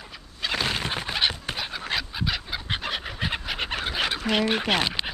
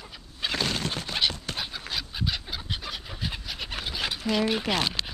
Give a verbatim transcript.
There we go.